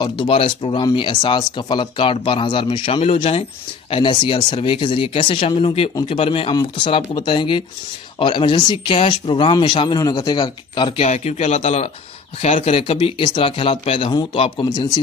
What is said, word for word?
और दोबारा इस प्रोग्राम में एहसास कफालत कार्ड बारह हज़ार में शामिल हो जाएं। एन एस ई आर सर्वे के ज़रिए कैसे शामिल होंगे उनके बारे में हम मुख्तसर आपको बताएंगे। और इमरजेंसी कैश प्रोग्राम में शामिल होने का तरीका कार क्या है, क्योंकि अल्लाह ताला खैर करे कभी इस तरह के हालात पैदा हों तो आपको इमरजेंसी